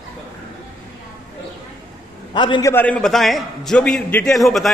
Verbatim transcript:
आप इनके बारे में बताएं, जो भी डिटेल हो बताएं।